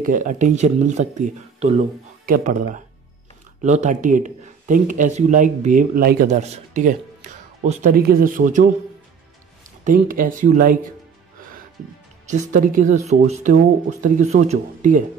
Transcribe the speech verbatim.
के अटेंशन मिल सकती है। तो लो क्या पढ़ रहा है। लो thirty eight, think as you like behave like others. ठीक है, उस तरीके से सोचो। थिंक एज यू लाइक, जिस तरीके से सोचते हो उस तरीके से सोचो। ठीक है,